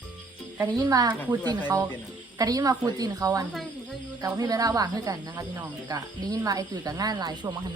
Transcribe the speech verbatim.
กะได้ยินมาครูจินเขากะได้ยินมาครูจินเขาอันกับพี่เบลล่าว่างให้กันนะคะพี่น้องกะได้ยินมาไอตุ๋ยกับงานหลายช่วงมา